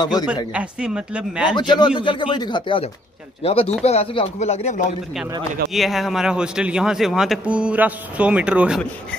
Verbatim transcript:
ऐसे मतलब मैल चलो अंदर चल के वही दिखाते, आ जाओ। यहाँ पे धूप है, वैसे भी आंखों पे लग रही है, व्लॉग नहीं कैमरा मिलेगा। ये है हमारा हॉस्टल, यहाँ से वहाँ तक पूरा सौ मीटर होगा भाई।